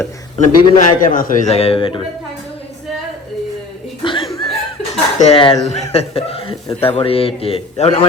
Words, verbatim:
মানে বিভিন্ন আইটেম আছে ওই জায়গায় তেল তারপরে এইটি